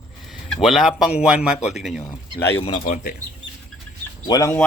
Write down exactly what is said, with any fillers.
Wala pang one month old. Tignan nyo. Layo mo ng konti. Walang